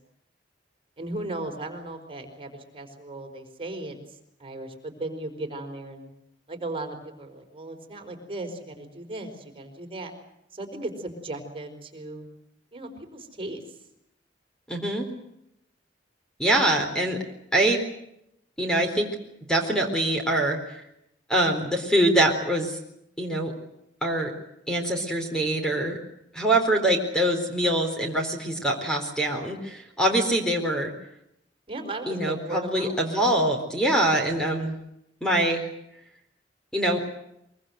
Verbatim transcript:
And who knows? I don't know if that cabbage casserole, they say it's Irish, but then you get on there and like a lot of people are like, well, it's not like this. You got to do this. You got to do that. So I think it's subjective to, you know, people's tastes. Mm-hmm. Yeah, and I, you know, I think definitely our um, the food that was, you know, our ancestors made or however like those meals and recipes got passed down. Obviously they were, Yeah, a lot of you us know, make our probably own. evolved. Yeah, and um my, you know,